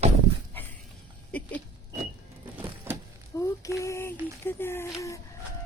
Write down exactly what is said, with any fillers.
Okay, ito na.